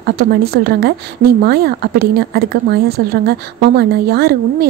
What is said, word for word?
அப்போ மணி சொல்கிறாங்க, நீ மாயா அப்படின்னு. அதுக்கு மாயா சொல்கிறாங்க, மாமா நான் யார், உண்மையை